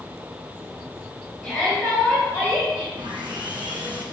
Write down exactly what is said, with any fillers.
(no speech)